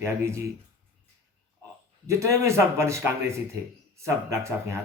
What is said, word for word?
त्यागी जी, जितने भी सब वरिष्ठ कांग्रेसी थे, सब डॉक्टर साहब के यहाँ